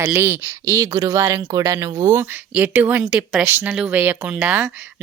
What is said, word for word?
తల్లి, ఈ గురువారం కూడా నువ్వు ఎటువంటి ప్రశ్నలు వేయకుండా